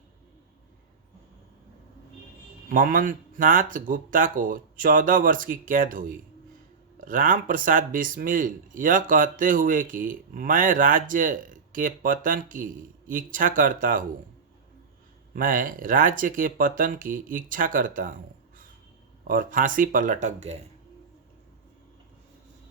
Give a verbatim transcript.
ममतानाथ गुप्ता को चौदह वर्ष की कैद हुई। राम प्रसाद बिस्मिल यह कहते हुए कि मैं राज्य के पतन की इच्छा करता हूँ मैं राज्य के पतन की इच्छा करता हूँ और फांसी पर लटक गए।